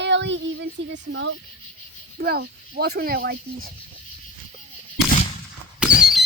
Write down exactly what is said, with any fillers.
barely even see the smoke. Bro, watch when I light these.